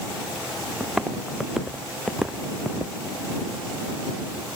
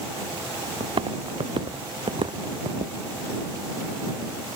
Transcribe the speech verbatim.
(no speech)